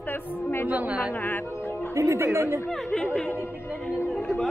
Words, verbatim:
Tapos medyo umangat. Tinitignan niya.